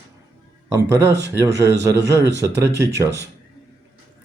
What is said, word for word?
ампераж я вже заряджаю це третій час.